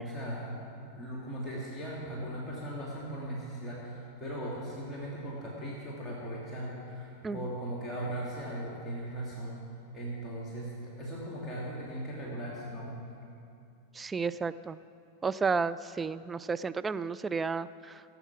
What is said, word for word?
O sea, lo como te decía, algunas personas lo hacen por necesidad, pero otros simplemente por capricho, por aprovechar, Mm, por como que ahorrarse algo, tienes razón. Entonces, eso es como que algo que tiene que regularse, ¿no? sí, exacto. O sea, sí, no sé, siento que el mundo sería